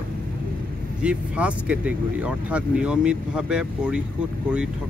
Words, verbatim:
যি first category অৰ্থাৎ নিয়মিতভাৱে পৰিশোধ কৰি থকা